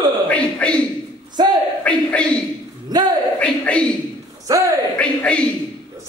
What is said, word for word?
哎哎，三哎哎，来哎哎，三哎哎。